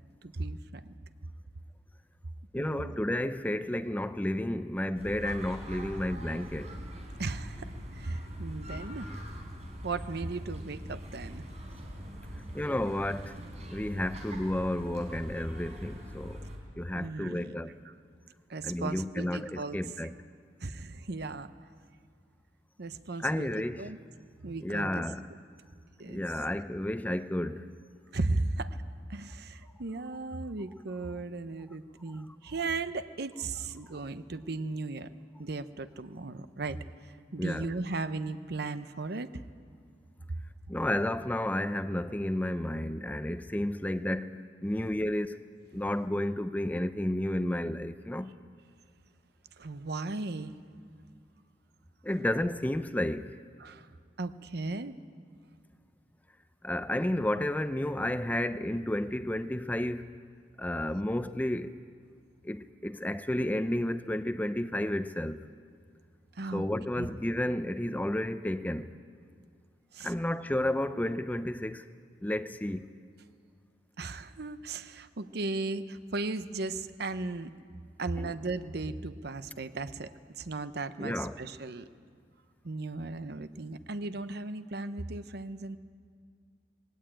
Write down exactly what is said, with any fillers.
to be frank. You know what? Today I felt like not leaving my bed and not leaving my blanket. Then, what made you to wake up then? You know what? We have to do our work and everything. So you have to wake up. I mean, you Responsibility cannot escape calls. that. Yeah, I responsibility wish, calls. We can't yeah, escape. yeah, Yes. I c- wish I could. Yeah, we could and everything. And it's going to be New Year, day after tomorrow, right? Do Yeah. you have any plan for it? No, as of now, I have nothing in my mind, and it seems like that New Year is not going to bring anything new in my life, you know? Why? It doesn't seems like. Okay. Uh, I mean, whatever new I had in twenty twenty-five, uh, mostly it it's actually ending with twenty twenty-five itself. So what was Okay. given, it is already taken. I'm not sure about twenty twenty-six. Let's see. Okay. For you, it's just an another day to pass by. That's it. It's not that much Yeah. special New Year and everything. And you don't have any plan with your friends and